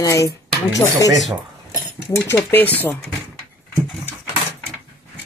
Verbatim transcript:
Ahí, mucho, mucho peso. peso. Mucho peso.